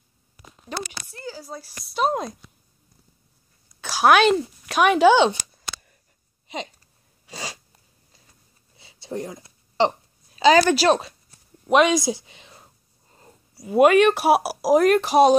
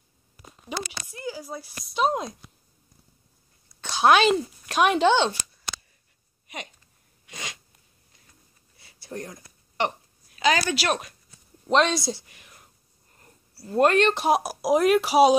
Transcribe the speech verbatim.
Don't you see it as like stalling? Kind, kind of. Hey. Toyota. Oh, I have a joke. What is it? What do you call, what do you call it?